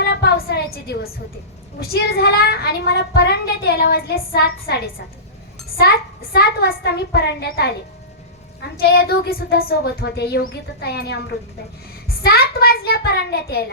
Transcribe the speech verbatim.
मला पावसाळ्याचे दिवस होते. उशीर झाला आणि मला परांड्यात यायला वाजले सात साडेसात. सात सात वाजता मी परांड्यात आले. आमच्या या दोघी सुद्धा सोबत होत्या, योगिताताई आणि अमृतताई. सात वाजल्या परांड्यात यायला.